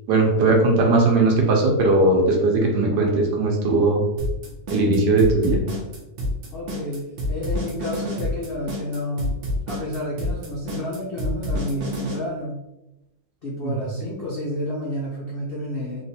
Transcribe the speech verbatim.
Bueno, te voy a contar más o menos qué pasó, pero después de que tú me cuentes cómo estuvo el inicio de tu día. Ok, en, en mi caso, mira que yo anoche no, a pesar de que nos fuimos temprano, yo no me dormí temprano, tipo a las cinco o seis de la mañana fue que me terminé